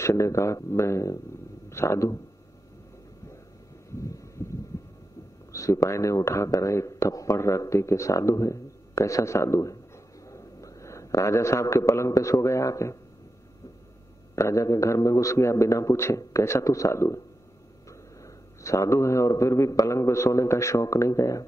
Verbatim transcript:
शिष्य ने कहा, मैं साधु। सिपाही ने उठाकर एक थप्पड़ रख दी कि साधु है? कैसा साधु है? राजा साहब के पलंग पे सो गया आके, राजा के घर में घुस गया बिना पूछे, कैसा तू साधु है? साधु है और फिर भी पलंग पे सोने का शौक नहीं गया।